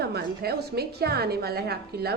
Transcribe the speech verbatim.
month है उसमें क्या आने वाला है आपकी लव